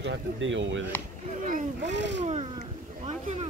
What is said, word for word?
You'll have to deal with it. Why can't I?